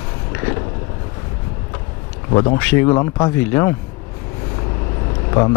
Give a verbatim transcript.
Vou dar um chego lá no pavilhão.